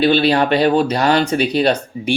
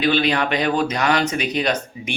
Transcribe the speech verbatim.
particular यहाँ पे है वो ध्यान से देखिएगा, डी